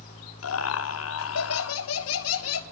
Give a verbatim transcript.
(no speech)